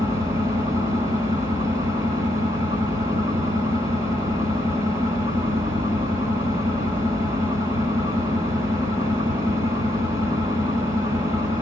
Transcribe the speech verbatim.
(no speech)